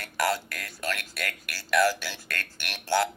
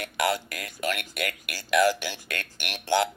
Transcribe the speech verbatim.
out is twenty-six, two thousand sixteen.